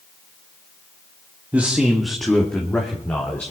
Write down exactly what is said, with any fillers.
This seems to have been recognized